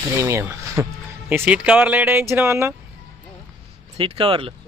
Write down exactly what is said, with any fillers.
Premium. ఈ seat కవర్లు ఏడేయించినావు అన్న? సీట్ కవర్లు